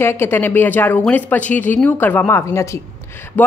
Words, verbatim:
છે કે તેને બે હજાર ઓગણીસ પછી રિન્યૂ કરવામાં આવી નથી।